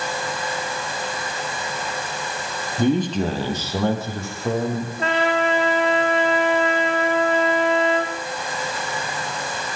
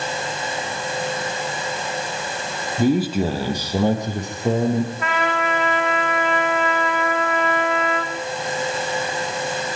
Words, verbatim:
These journeys denoted a firm